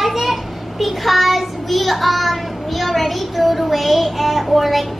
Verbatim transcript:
it because we um we already threw it away and or like